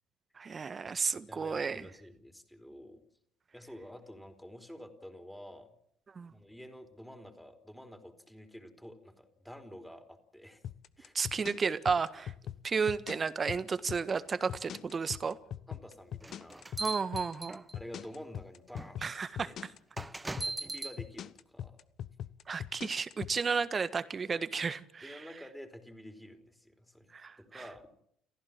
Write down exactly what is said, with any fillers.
へえ、すやごい。やってるらしいですけど、いや、そうだ、あとなんか面白かったのは、うん。あの家のど真ん中、ど真ん中を突き抜けると、なんか暖炉があって、突き抜ける。あ、ピューンってなんか煙突が高くてってことですか？サンタさんみたいな、はあはあはあ。あれがど真ん中にバーンってあって、焚き火ができるとか、焚き火、うちの中で焚き火ができる。家の中で焚き火できるんですよ。それとか、